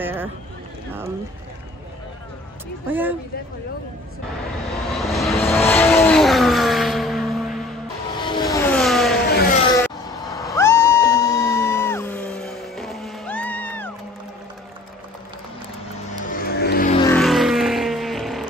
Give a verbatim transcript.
there. Um, but yeah.